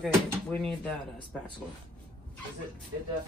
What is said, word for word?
Okay, we need that uh, spatula. Is it, it uh,